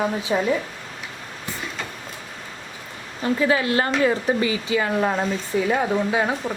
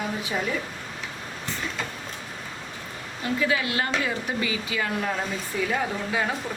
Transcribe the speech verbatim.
എന്ന് വെച്ചാൽ നമുക്കിതെല്ലാം ചേർത്ത് ബീറ്റ് ചെയ്യാനുള്ളതാണ് മിക്സിയിൽ. അതുകൊണ്ടാണ്